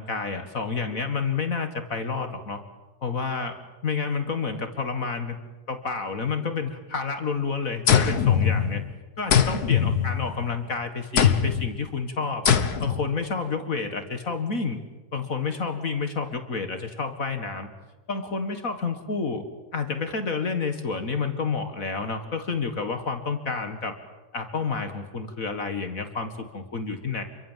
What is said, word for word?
กายอะสองอย่างเนี้ยมันไม่น่าจะไปรอดหรอกเนาะเพราะว่าไม่งั้นมันก็เหมือนกับทรมานเปล่าๆแล้วมันก็เป็นภาระล้วนๆเลยถ้าเป็นสองอย่างเนี่ยก็อาจจะต้องเปลี่ยนออกการออกกำลังกายไปสิไปสิ่งที่คุณชอบบางคนไม่ชอบยกเวตอาจจะชอบวิ่งบางคนไม่ชอบวิ่งไม่ชอบยกเวตอาจจะชอบว่ายน้ำบางคนไม่ชอบทั้งคู่อาจจะไปแค่เดินเล่นในสวนนี่มันก็เหมาะแล้วเนาะก็ขึ้นอยู่กับว่าความต้องการกับอ่าเป้าหมายของคุณคืออะไรอย่างเงี้ยความสุขของคุณอยู่ที่ไหน